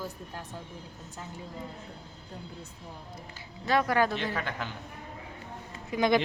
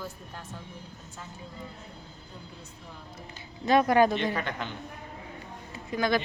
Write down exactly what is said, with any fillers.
व्यवस्थित असावं, दोन्ही पण चांगले व्हावं, तंदुरुस्त व्हावं. जाऊ का राधू घरी?